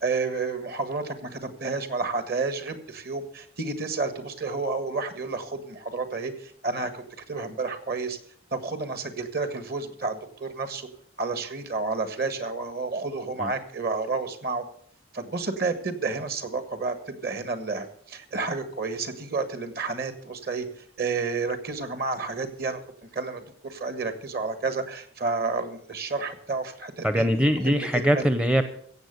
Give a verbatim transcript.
آآ محاضراتك ما كتبتهاش ما لحقتهاش، غِبت في يوم، تيجي تسأل تبُص تلاقي هو أول واحد يقول لك خُد المحاضرات أهي، أنا كنت كاتبها امبارح كويس، طب خُد أنا سجّلت لك الvoice بتاع الدكتور نَفْسه على شريط أو على فلاشة أو، أو، أو خُده أهو إمم. معاك ابقى اقراه واسمعه. فتبُص تلاقي بتبدأ هنا الصداقة بقى، بتبدأ هنا ال الحاجة الكويسة، تيجي وقت الامتحانات تبُص تلاقي آآ ركّزوا يا جماعة على الحاجات دي، أنا كنت مكلم الدكتور فقال لي ركّزوا على كذا، فالشرح بتاعه في الحتت طب يعني دي دي دي مهم حاجات جدًا. اللي هي